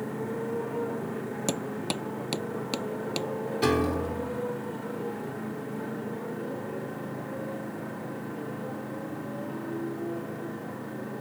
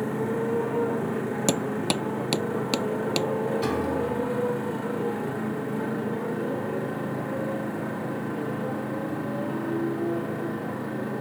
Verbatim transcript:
(no speech)